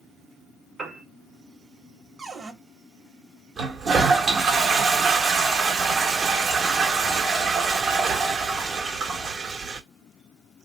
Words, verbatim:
(no speech)